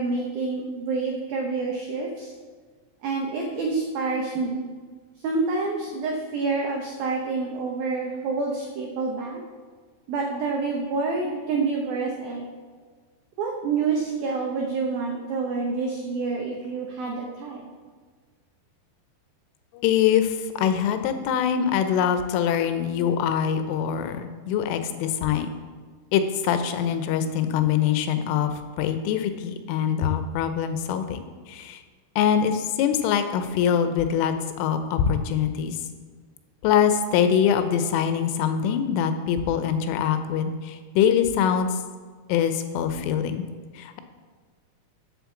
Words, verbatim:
making brave career shifts, and it inspires me. Sometimes the fear of starting over holds people back, but the reward can be worth it. What new skill would you want to learn this year if you had the time? If I had the time, I'd love to learn U I or U X design. It's such an interesting combination of creativity and uh, problem solving. And it seems like a field with lots of opportunities. Plus, the idea of designing something that people interact with daily sounds is fulfilling.